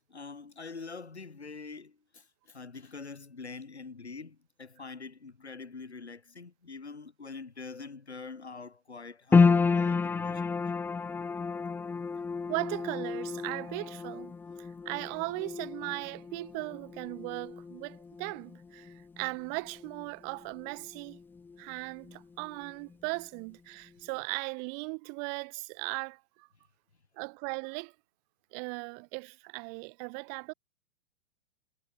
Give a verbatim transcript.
Um, I love the way uh, the colors blend and bleed. I find it incredibly relaxing, even when it doesn't turn out quite how I envisioned. Watercolors are beautiful. I always admire people who can work with them. I'm much more of a messy, hand on person, so I lean towards ar- acrylic uh, if I ever dabble.